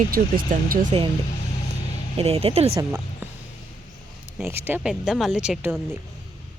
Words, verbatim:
చూపిస్తాను చూసేయండి. ఇదైతే తులసమ్మ. నెక్స్ట్ పెద్ద మల్లె చెట్టు ఉంది.